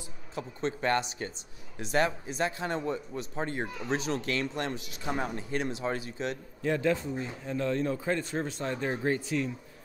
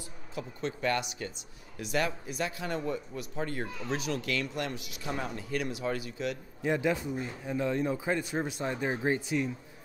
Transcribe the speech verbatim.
a couple quick baskets. Is that is that kind of what was part of your original game plan, was just come out and hit him as hard as you could? Yeah, definitely. And, uh, you know, credit to Riverside. They're a great team.